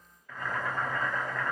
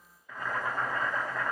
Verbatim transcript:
(no speech)